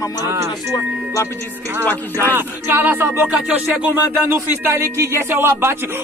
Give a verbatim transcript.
Mano, aqui na sua lápide escrito aqui já. Cala sua boca que eu chego mandando freestyle que esse é o abate.